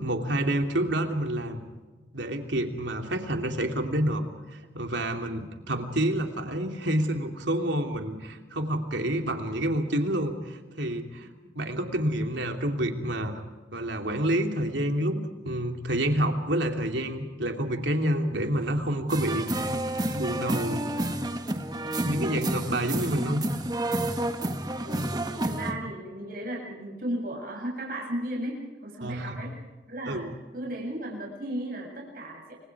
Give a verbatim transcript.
một hai đêm trước đó mình làm để kịp mà phát hành ra sản phẩm để nộp. Và mình thậm chí là phải hy sinh một số môn mình không học kỹ bằng những cái môn chính luôn. Thì bạn có kinh nghiệm nào trong việc mà gọi là quản lý thời gian lúc um, thời gian học với lại thời gian làm công việc cá nhân để mà nó không có bị bù đầu những cái dạng nộp bài giống như mình không? Thật ra thì những cái đấy là chung của các bạn sinh viên ấy, cuộc sống đại học ấy, là cứ đến gần đợt thi là tất cả sẽ